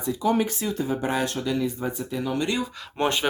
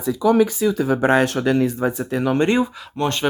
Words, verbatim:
коміксів, ти вибираєш один із двадцяти номерів, можеш